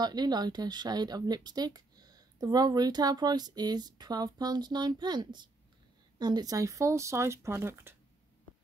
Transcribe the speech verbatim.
slightly lighter shade of lipstick. The raw retail price is twelve pounds nine, and it's a full size product.